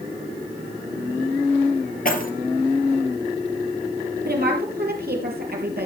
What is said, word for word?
But a markup on the paper for everybody.